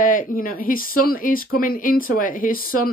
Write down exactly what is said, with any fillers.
Uh, you know, his son is coming into it. His son